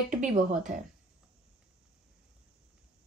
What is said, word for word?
भी बहुत है।